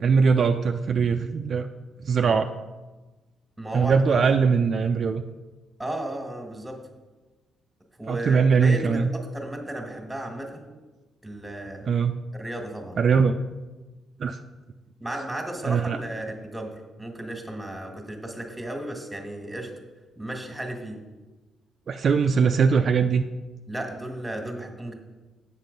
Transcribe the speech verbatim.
علم رياضة أكتر في الريف، لا، في الزراعة. ما أنا هو برضه أقل من علم رياضة. اه اه, آه بالظبط. أكتر من علم علوم وباين لك كمان. اكتر ماده انا بحبها عامه ال- أه. الرياضه طبعا. الرياضة. ما ما عدا الصراحه ال- أنا الجبر ممكن قشطه، ما كنتش بسلك فيه قوي بس يعني قشطه، ماشي حالي فيه. وحساب المثلثات والحاجات دي. لا دول دول بحبهم